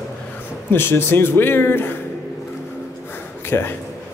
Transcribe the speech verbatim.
This shit seems weird. Okay.